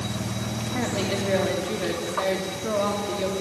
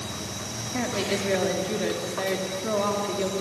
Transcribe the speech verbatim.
Apparently Israel and Judah decided to throw off the yoke